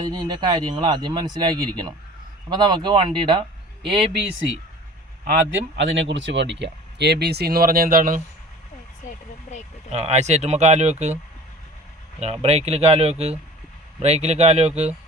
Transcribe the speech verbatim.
ഇതിൻ്റെ കാര്യങ്ങൾ ആദ്യം മനസ്സിലാക്കിയിരിക്കണം. അപ്പോൾ നമുക്ക് വണ്ടിയുടെ എ ബി സി ആദ്യം അതിനെക്കുറിച്ച് പഠിക്കാം. എ ബി സി എന്ന് പറഞ്ഞാൽ എന്താണ്? ആ ആക്സിലേറ്ററുമ്പോൾ കാല് വെക്ക്, ബ്രേക്കിൽ കാല് വെക്ക്, ബ്രേക്കിൽ കാല് വെക്ക്,